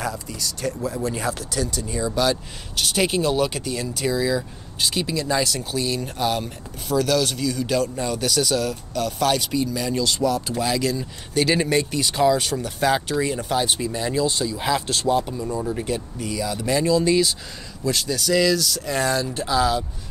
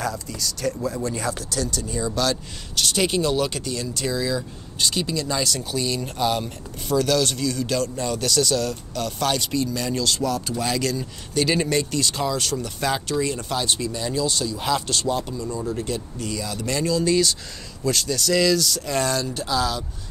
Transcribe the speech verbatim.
have these t when you have the tint in here. But just taking a look at the interior, just keeping it nice and clean. Um, for those of you who don't know, this is a, a five-speed manual swapped wagon. They didn't make these cars from the factory in a five-speed manual, so you have to swap them in order to get the uh, the manual in these, which this is. And uh,